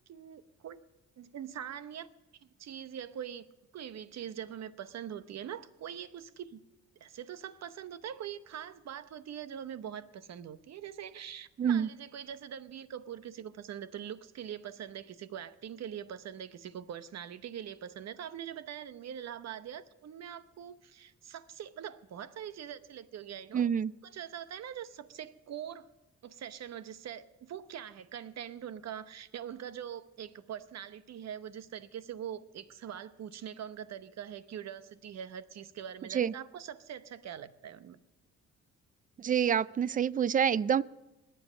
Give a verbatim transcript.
कि कोई इंसान या चीज़ या कोई कोई भी चीज़ जब हमें पसंद होती है ना, तो कोई एक उसकी ऐसे तो सब पसंद होता है, कोई एक ख़ास बात होती है जो हमें बहुत पसंद होती है। जैसे मान हुँ, लीजिए कोई जैसे रणबीर कपूर किसी को पसंद है तो लुक्स के लिए पसंद है, किसी को एक्टिंग के लिए पसंद है, किसी को पर्सनैलिटी के लिए पसंद है। तो आपने जो बताया रणबीर इलाहाबादिया, तो उनमें आपको सबसे मतलब बहुत सारी चीज़ें अच्छी लगती होगी आई नो, हुँ, हुँ। कुछ ऐसा होता है ना जो सबसे कोर ऑब्सेशन हो जिससे, वो क्या है? कंटेंट उनका या उनका जो एक पर्सनैलिटी है, वो जिस तरीके से वो एक सवाल पूछने का उनका तरीका है, क्यूरियोसिटी है हर चीज़ के बारे में जानने जी। का, आपको सबसे अच्छा क्या लगता है उनमें? जी, आपने सही पूछा है एकदम